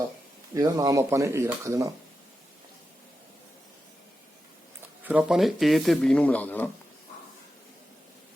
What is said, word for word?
ਇਹਦਾ ਨਾਮ ਆਪਾਂ ਨੇ A ਰੱਖ ਦੇਣਾ। ਫਿਰ ਆਪਾਂ ਨੇ A ਤੇ B ਨੂੰ ਮਿਲਾ ਦੇਣਾ।